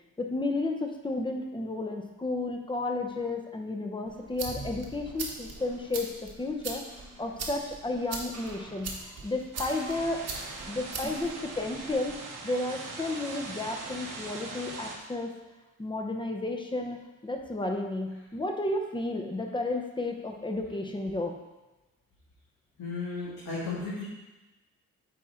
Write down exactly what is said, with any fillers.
With millions of students enroll in school, colleges, and university, our education system shapes the future of such a young nation. Despite the despite this potential, there are still many gaps in quality access, modernization that's worry me. What do you feel the current state of education here?